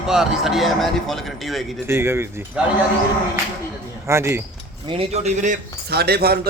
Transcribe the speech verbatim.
ਭਾਰ ਦੀ ਸਾਡੀ ਐ ਮੈਂ ਦੀ ਫੁੱਲ ਗਰੰਟੀ ਹੋਏਗੀ ਤੇ ਠੀਕ ਹੈ ਵੀਰ ਜੀ। ਗਾੜੀ ਆ ਗਈ ਵੀਰੇ ਮੀਨੀ ਝੋਟੀ ਲੱਗੀ। ਹਾਂਜੀ ਮੀਨੀ ਝੋਟੀ ਵੀਰੇ ਸਾਡੇ ਫਾਰਮ